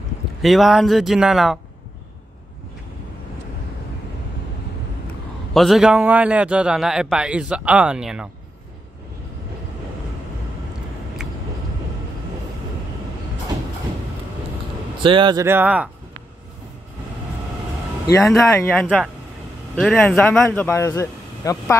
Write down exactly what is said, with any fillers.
一盘子进来了，我是刚回来这段的一百一十二年了。十月二十六号，严战严战，十点三分做八九四，有八。